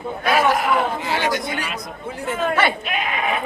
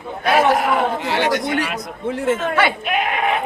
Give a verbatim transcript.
बोली रे